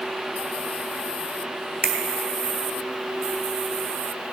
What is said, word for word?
(no speech)